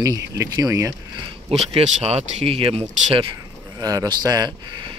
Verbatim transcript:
लिखी हुई हैं, उसके साथ ही ये मुख्तसर रास्ता है